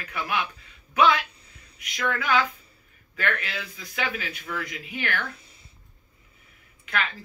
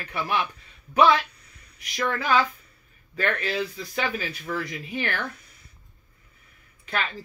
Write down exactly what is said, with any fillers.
come up. But sure enough, there is the seven inch version here. Cotton